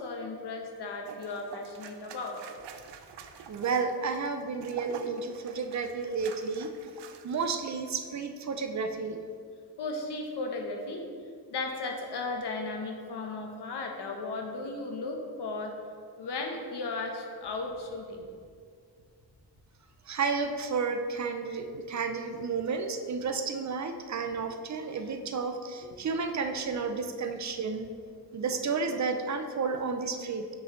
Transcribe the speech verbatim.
or interests that you are passionate about? Well, I have been really into photography lately, mostly street photography. Oh, street photography. That's such a dynamic form of art. Uh, What do you look for when you are sh- out shooting? I look for candid, candid moments, interesting light, and often a bit of human connection or disconnection. The stories that unfold on the street.